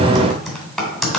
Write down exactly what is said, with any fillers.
(no speech)